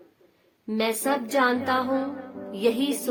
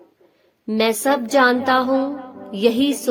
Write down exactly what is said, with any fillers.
मैं सब जानता हूँ, यही